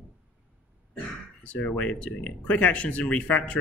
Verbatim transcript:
Is there a way of doing it? Quick actions in refactoring.